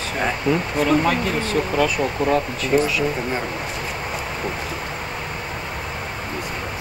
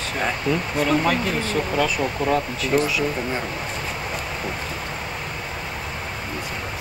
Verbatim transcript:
В могиле все хорошо, аккуратно. Все уже нормально.